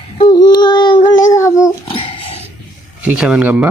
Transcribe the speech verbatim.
কি খাবেন গাব্বা?